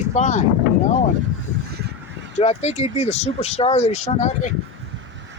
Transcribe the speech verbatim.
fine, you know. And did I think he'd be the superstar that he's turned out to be?